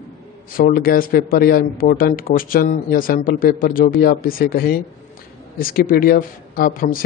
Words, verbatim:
sold gas paper या important question या sample paper जो भी आप इसे कहें, इसकी पीडीएफ आप हमसे